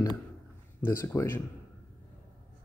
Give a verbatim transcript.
this equation.